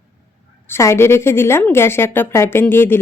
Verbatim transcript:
সাইডে রেখে দিলাম। গ্যাসে একটা ফ্রাই প্যান দিয়ে দিলাম।